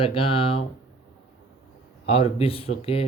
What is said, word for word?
गांव और विश्व के